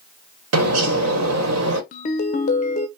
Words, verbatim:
(no speech)